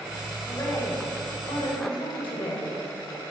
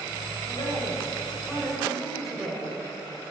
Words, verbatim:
Hello, call is